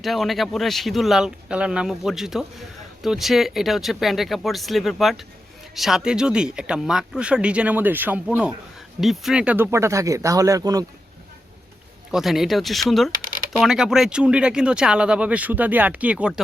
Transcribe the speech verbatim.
এটা অনেক কাপড়ে সিঁদুর লাল কালার নামে পরিচিত। তো হচ্ছে এটা হচ্ছে প্যান্টের কাপড়, স্লিপের পার্ট, সাথে যদি একটা মাকড়সা ডিজাইনের মধ্যে সম্পূর্ণ ডিফারেন্ট একটা দোপাট্টা থাকে তাহলে আর কোনো কথা নেই। এটা হচ্ছে সুন্দর। তো অনেক কাপড়ে এই চুন্ডিটা কিন্তু হচ্ছে আলাদাভাবে সুতা দিয়ে আটকিয়ে করতে